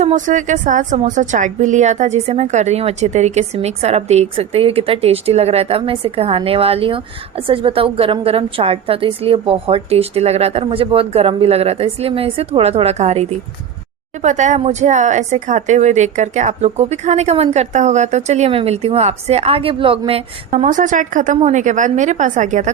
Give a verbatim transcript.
समोसे के साथ समोसा चाट भी लिया था जिसे मैं कर रही हूँ अच्छे तरीके से मिक्स। और आप देख सकते हो कितना टेस्टी लग रहा था। मैं इसे खाने वाली हूँ और सच बताऊँ गरम गरम चाट था तो इसलिए बहुत टेस्टी लग रहा था और मुझे बहुत गर्म भी लग रहा था, इसलिए मैं इसे थोड़ा थोड़ा खा रही थी। मुझे पता है मुझे ऐसे खाते हुए देख करके आप लोग को भी खाने का मन करता होगा। तो चलिए मैं मिलती हूँ आपसे आगे ब्लॉग में। समोसा चाट खत्म होने के बाद मेरे पास आ गया था